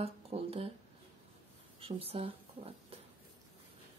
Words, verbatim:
Қолды жұмсақ қылады.